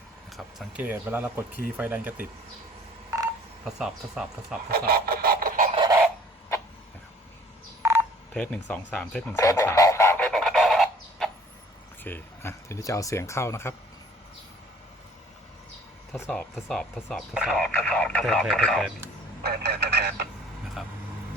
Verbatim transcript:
นะครับสังเกตเวลาเรากดคีย์ไฟแดงจะติดทดสอบทดสอบทดสอบทดสอบนะครับเทสหนึ่งสองสามเทสหนึ่งสองสามโอเคอ่ะทีนี้จะเอาเสียงเข้านะครับทดสอบทดสอบทดสอบทดสอบเทสเทสเทสนะครับ